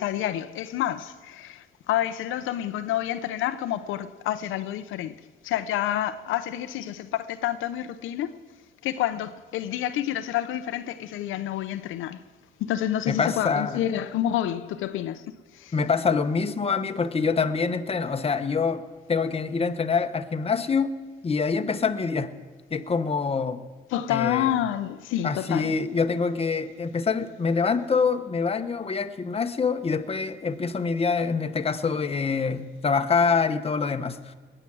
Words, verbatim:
a diario. Es más, a veces los domingos no voy a entrenar como por hacer algo diferente. O sea, ya hacer ejercicio hace parte tanto de mi rutina que cuando el día que quiero hacer algo diferente, ese día no voy a entrenar. Entonces no sé si se puede considerar como hobby. ¿Tú qué opinas? Me pasa lo mismo a mí porque yo también entreno. O sea, yo tengo que ir a entrenar al gimnasio y ahí empezar mi día. Es como... Total, eh, sí, así total. Yo tengo que empezar, me levanto, me baño, voy al gimnasio y después empiezo mi día, en este caso, eh, trabajar y todo lo demás.